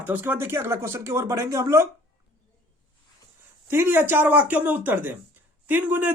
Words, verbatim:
तो उसके बाद देखिए अगला क्वेश्चन की ओर बढ़ेंगे हम लोग। तीन या चार वाक्यों में उत्तर दें। तीन गुने